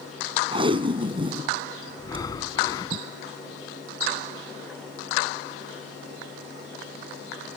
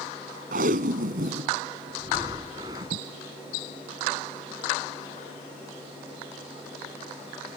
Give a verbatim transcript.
(no speech)